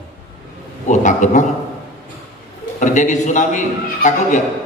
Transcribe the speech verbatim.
Oh takut banget. Terjadi tsunami, takut gak?